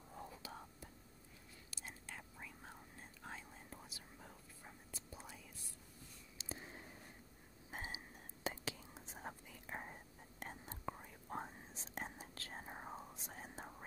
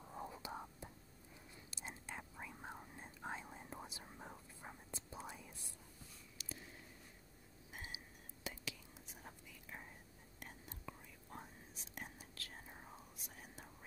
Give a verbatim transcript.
rolled up, and every mountain and island was removed from its place. Then the kings of the earth, and the great ones, and the generals, and the